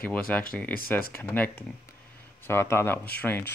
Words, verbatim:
it was actually, it says connected. So I thought that was strange.